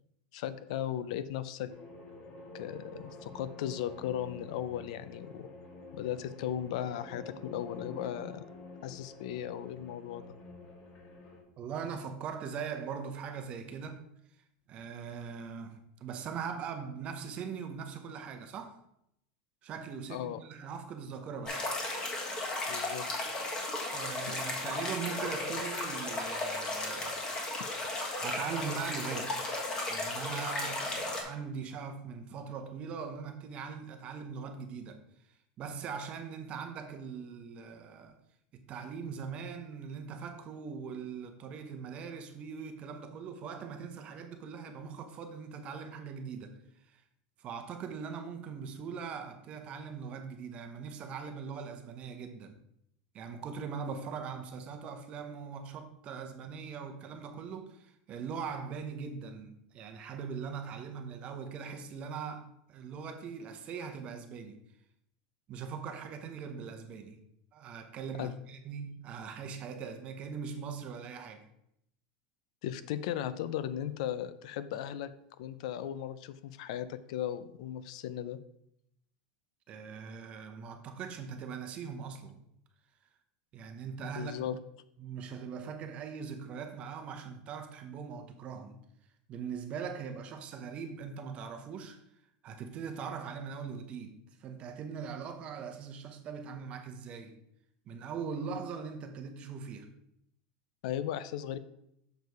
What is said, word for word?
فجأة ولقيت نفسك آه، فقدت الذاكرة من الأول يعني، وبدأت تتكون بقى حياتك من الأول. هيبقى حاسس بإيه أو إيه الموضوع ده؟ والله انا فكرت زيك برضو في حاجة زي كده. آه بس انا هبقى بنفس سني وبنفس كل حاجة، صح؟ شكلي وسني اه، وكل حاجة، هفقد الذاكرة بس. بالظبط. آه تقريبا ممكن ابتدي، آه، هتعلم بقى لغات. يعني انا عندي شغف من فترة طويلة ان انا ابتدي أعلم- اتعلم لغات جديدة. بس عشان انت عندك ال- التعليم زمان اللي انت فاكره وطريقة المدارس وي وي الكلام ده كله، فوقت ما تنسى الحاجات دي كلها يبقى مخك فاضي ان انت تتعلم حاجة جديدة. فاعتقد ان انا ممكن بسهولة ابتدي اتعلم لغات جديدة. يعني نفسي اتعلم اللغة الاسبانية جدا. يعني من كتر ما انا بتفرج على مسلسلات وافلام وماتشات اسبانيه والكلام ده كله، اللغه عجباني جدا. يعني حابب ان انا اتعلمها من الاول كده، احس ان انا لغتي الاساسيه هتبقى اسباني. مش هفكر حاجه تاني غير بالاسباني، اتكلم هت- اسباني، اعيش حياتي اسباني كاني مش مصري ولا اي حاجه. تفتكر هتقدر إن أنت تحب أهلك وأنت أول مرة تشوفهم في حياتك كده وهم في السن ده؟ أه ما اعتقدش، انت تبقى ناسيهم اصلا. يعني انت اهلك بالظبط. مش هتبقى فاكر اي ذكريات معاهم عشان تعرف تحبهم او تكرههم. بالنسبة لك هيبقى شخص غريب انت ما تعرفوش، هتبتدي تتعرف عليه من اول وجديد. فانت هتبني العلاقة على اساس الشخص ده بيتعامل معاك ازاي من اول لحظة اللي انت ابتديت تشوفه فيها. هيبقى إحساس غريب